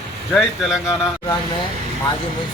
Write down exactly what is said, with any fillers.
జై తెలంగాణ. మాజీ